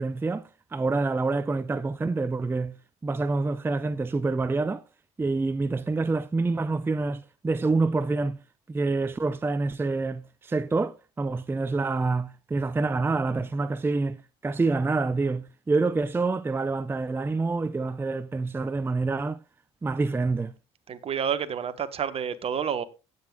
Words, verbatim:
diferencia ahora a la hora de conectar con gente, porque vas a conocer a gente súper variada y mientras tengas las mínimas nociones de ese uno por ciento que solo está en ese sector, vamos, tienes la, tienes la cena ganada, la persona casi, casi ganada, tío. Yo creo que eso te va a levantar el ánimo y te va a hacer pensar de manera más diferente. Ten cuidado que te van a tachar de todólogo.